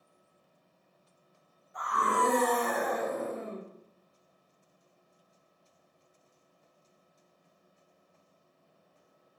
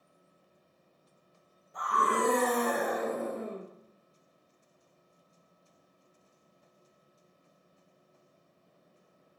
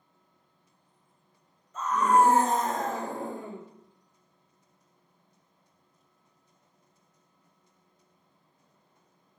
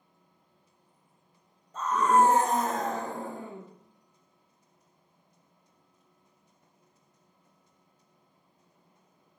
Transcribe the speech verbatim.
(no speech)